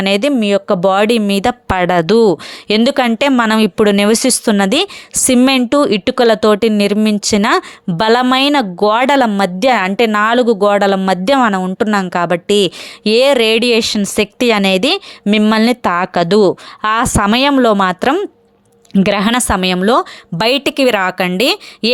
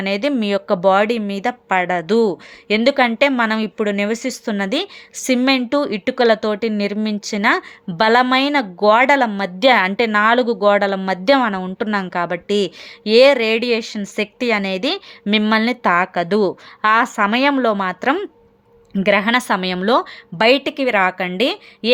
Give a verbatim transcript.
అనేది మీ యొక్క బాడీ మీద పడదు. ఎందుకంటే మనం ఇప్పుడు నివసిస్తున్నది సిమెంటు ఇటుకలతోటి నిర్మించిన బలమైన గోడల మధ్య, అంటే నాలుగు గోడల మధ్య మనం ఉంటున్నాం కాబట్టి ఏ రేడియేషన్ శక్తి అనేది మిమ్మల్ని తాకదు. ఆ సమయంలో మాత్రం గ్రహణ సమయంలో బయటికి రాకండి.